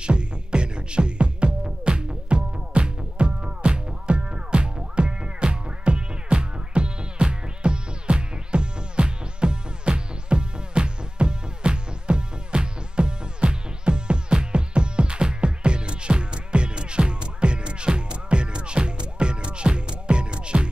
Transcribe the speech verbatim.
energy.